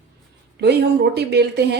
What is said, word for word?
लोई हम रोटी बेलते हैं